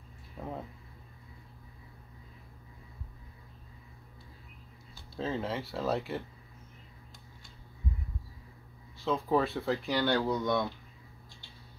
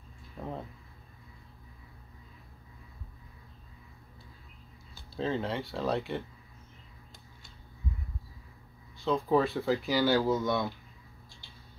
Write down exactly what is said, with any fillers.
Come on. Very nice. I like it. So of course, if I can, I will um,